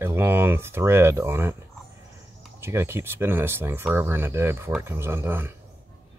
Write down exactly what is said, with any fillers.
a long thread on it. But you got to keep spinning this thing forever and a day before it comes undone.